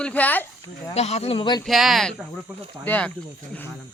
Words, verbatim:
fail হাতে mobile fail দেখ